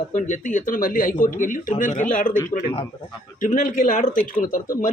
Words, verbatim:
Suspend చేస్తే ఇతను మళ్ళీ హైకోర్టుకి వెళ్ళి ట్రిబ్యునల్కి వెళ్ళి ఆర్డర్ తెచ్చుకున్నాడు. ట్రిబ్యునల్కి వెళ్ళి ఆర్డర్ తెచ్చుకున్న తర్వాత